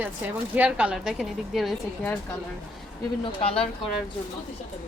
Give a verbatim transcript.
আছে এবং hair colour দেখেন এদিক দিয়ে রয়েছে হেয়ার কালার বিভিন্ন কালার করার জন্য